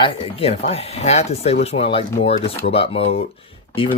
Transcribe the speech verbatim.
I, again, if I had to say which one I like more, this robot mode, even